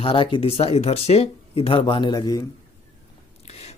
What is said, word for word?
धारा की दिशा इधर से इधर बहने लगी।